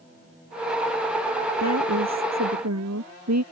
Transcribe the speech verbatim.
He is sebetulnya weak